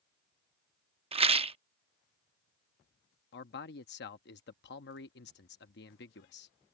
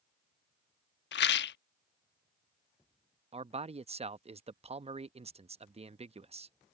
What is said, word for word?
Our body itself is the palmary instance of the ambiguous.